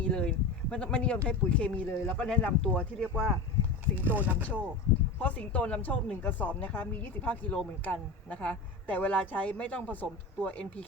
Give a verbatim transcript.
เลยไม่ไม่นิยมใช้ปุ๋ยเคมีเลยแล้วก็แนะนำตัวที่เรียกว่าสิงโตนำโชคเพราะสิงโตนำโชคหนึ่งกระสอบนะคะมียี่สิบห้ากิโลเหมือนกันนะคะแต่เวลาใช้ไม่ต้องผสมตัว เอ็น พี